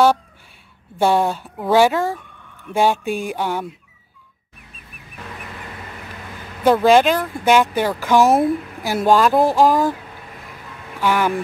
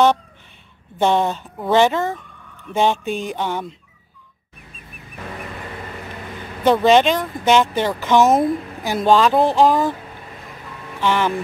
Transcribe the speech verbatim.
up the rudder that the um, the rudder that their comb and wattle are. Um,